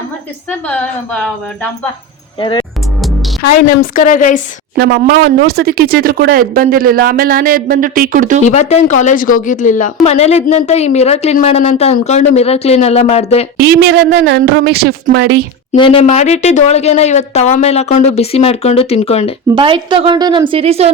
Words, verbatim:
Hi ನಮಸ್ಕಾರ guys. ನಮ್ಮ ಅಮ್ಮ ಒಂದ್ ನೂರ್ ಸತಿ ಕಿಚ್ಚಿದ್ರು ಕೂಡ ಎದ್ ಬಂದಿರ್ಲಿಲ್ಲ. ಆಮೇಲೆ ನಾನೇ ಎದ್ ಬಂದು ಟೀ ಕುಡ್ದು ಇವತ್ತೇನ್ ಕಾಲೇಜ್ಗೆ ಹೋಗಿರ್ಲಿಲ್ಲ. ಮನೇಲಿ ಇದ್ನಂತ ಈ ಮಿರರ್ ಕ್ಲೀನ್ ಮಾಡೋಣ ಅಂತ ಅನ್ಕೊಂಡು ಮಿರರ್ ಕ್ಲೀನ್ ಎಲ್ಲ ಮಾಡ್ದೆ. ಈ ಮಿರರ್ನ ನನ್ ರೂಮಿಗೆ ಶಿಫ್ಟ್ ಮಾಡಿ ನೆನೆ ಮಾಡಿಟ್ಟಿದ್ ಹೋಳಿಗೆನ ಇವತ್ ತವಾ ಮೇಲೆ ಹಾಕೊಂಡು ಬಿಸಿ ಮಾಡ್ಕೊಂಡು ತಿನ್ಕೊಂಡೆ. ಬೈಕ್ ತಗೊಂಡು ನಮ್ ಸಿರೀಸ್